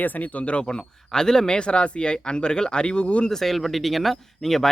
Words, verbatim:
சனி தொந்தரவு பண்ணும். அதில் மேசராசி அன்பர்கள் அறிவு கூர்ந்து செயல்பட்டுட்டீங்கன்னா நீங்கள்